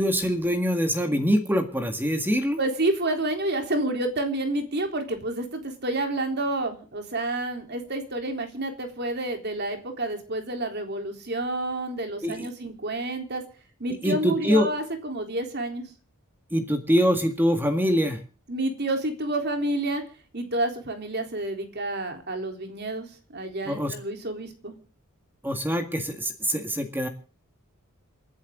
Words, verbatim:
es el dueño de esa vinícola, por así decirlo. Pues sí, fue dueño, ya se murió también mi tío, porque pues de esto te estoy hablando, o sea, esta historia, imagínate, fue de, de la época después de la Revolución, de los y, años cincuenta. Mi tío murió tío, hace como diez años. ¿Y tu tío sí tuvo familia? Mi tío sí tuvo familia y toda su familia se dedica a, a los viñedos allá o, en San Luis Obispo. O sea que se, se, se queda